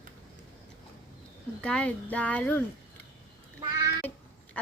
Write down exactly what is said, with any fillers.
গায়ে দারুন।